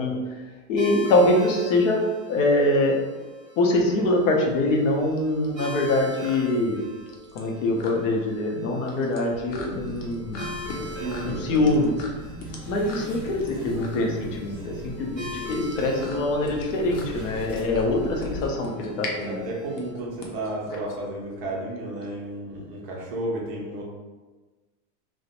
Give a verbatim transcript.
E talvez você seja é, possessivo da parte dele, não na verdade, como é que eu poderia dizer, não na verdade um, um ciúme. Mas isso não quer dizer que ele não tenha sentimento, é simplesmente que ele expressa de uma maneira diferente, né? É outra sensação que ele está tendo. É comum quando você está, sei lá, fazendo carinho, né, um, um cachorro e tem